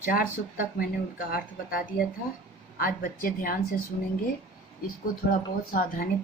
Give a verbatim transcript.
चार सुख तक मैंने उनका अर्थ बता दिया था। आज बच्चे ध्यान से सुनेंगे, इसको थोड़ा बहुत सावधानी